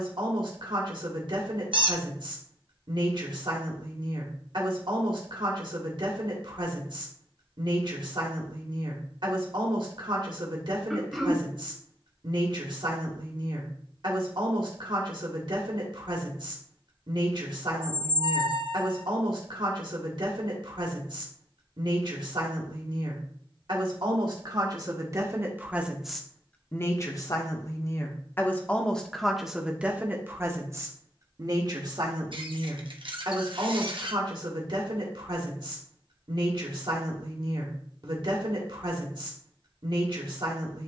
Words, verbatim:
was almost conscious of a definite presence, nature silently near. I was almost conscious of a definite presence, nature silently near. I was almost conscious of a definite presence, nature silently near. I was almost conscious of a definite presence, nature silently near. I was almost conscious of a definite presence, nature silently near. I was almost conscious of a definite presence, nature silently near. I was almost conscious of a definite presence, nature silently near. I was almost conscious of a definite presence, nature silently near. Of a definite presence, nature silently